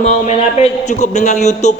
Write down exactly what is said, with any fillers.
Mau main H P cukup dengan YouTube.